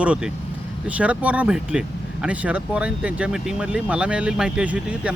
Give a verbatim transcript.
होते ते शरद पवारांना भेटले आणि शरद पवारांनी त्यांच्या मीटिंगमधली मला मिळालेली माहिती अशी होती की